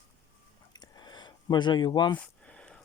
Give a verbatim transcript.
Бажаю вам